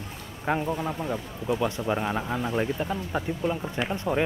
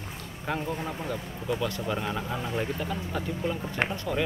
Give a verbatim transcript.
Kang, kok kenapa nggak buka puasa bareng anak-anak? Lagi kita kan tadi pulang kerja kan sore